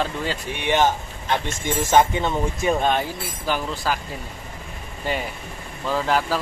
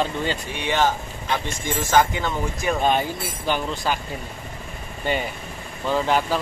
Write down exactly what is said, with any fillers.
duit. Iya, habis dirusakin sama Ucil. Nah, ini tukang rusakin nih. Nih, baru datang